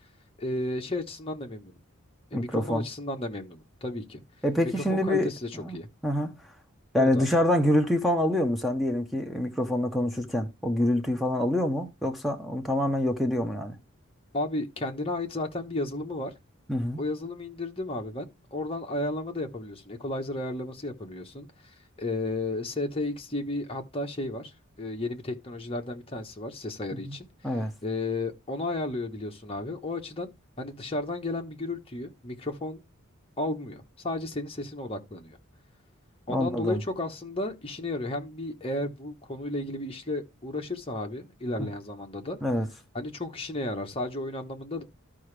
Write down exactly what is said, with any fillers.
Ee, şey açısından da memnunum. E, mikrofon Mikrofon. açısından da memnunum. Tabii ki. E peki Mikrofon şimdi bir kalitesi de çok iyi. hı hı. Evet Yani abi. dışarıdan gürültüyü falan alıyor mu? Sen diyelim ki mikrofonla konuşurken o gürültüyü falan alıyor mu? Yoksa onu tamamen yok ediyor mu yani? Abi kendine ait zaten bir yazılımı var. Hı hı. O yazılımı indirdim abi ben. Oradan ayarlama da yapabiliyorsun. Equalizer ayarlaması yapabiliyorsun. Ee, S T X diye bir hatta şey var. Ee, yeni bir teknolojilerden bir tanesi var ses Hı ayarı hı. için. Evet. Ee, onu ayarlıyor biliyorsun abi. O açıdan hani dışarıdan gelen bir gürültüyü mikrofon almıyor. Sadece senin sesine odaklanıyor. Ondan dolayı Anladım. çok aslında işine yarıyor. Hem bir eğer bu konuyla ilgili bir işle uğraşırsan abi Hı. ilerleyen zamanda da Evet. hani çok işine yarar. Sadece oyun anlamında